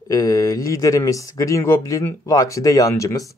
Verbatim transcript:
e, liderimiz Green Goblin ve aksi de yancımız.